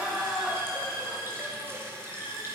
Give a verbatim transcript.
(no speech)